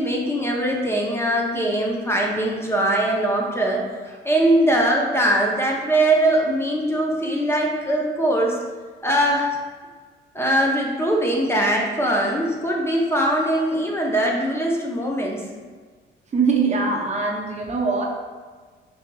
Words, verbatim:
making everything a game, finding joy and laughter in the tasks that were meant to feel like a course. Uh, uh, Proving that fun could be found in even the dullest moments. Yeah, and you know what?